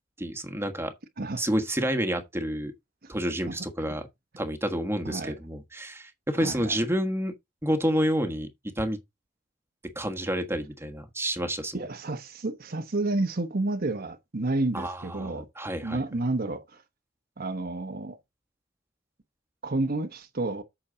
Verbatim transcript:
っていう、そのなんか、すごい辛い目に遭ってる登場人物とかが多分いたと思うんですけれども、はい、やっぱりその自分ごとのように痛みって感じられたりみたいなしました？いや、さす、さすがにそこまではないんですけど、はいはい、な、なんだろう、あの、この人、